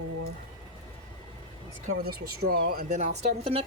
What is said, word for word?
let's cover this with straw, and then I'll start with the next